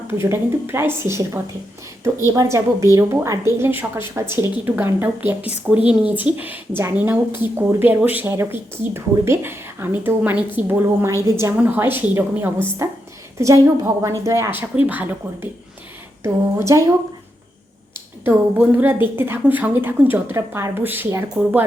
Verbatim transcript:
পুজোটা কিন্তু প্রায় শেষের পথে। তো এবার যাব বেরোবো। আর দেখলেন সকাল সকাল ছেলেকে একটু গানটাও প্র্যাকটিস করিয়ে নিয়েছি। জানি না ও কী করবে আর ওর স্যার ওকে কী ধরবে, আমি তো মানে কি বলবো, মায়েদের যেমন হয় সেই রকমই অবস্থা। তো যাই হোক, ভগবানের দয়ায় আশা করি ভালো করবে। তো যাই হোক, তো বন্ধুরা দেখতে থাকুন, সঙ্গে থাকুন, যতটা পারবো শেয়ার করবো।